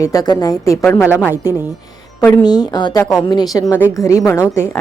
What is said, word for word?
मिळतं का नाही ते पण मला माहिती नाही, पण मी त्या कॉम्बिनेशनमध्ये घरी बनवते